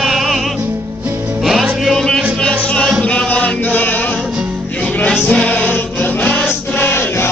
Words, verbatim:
la llum és la sotra banda i un gran cel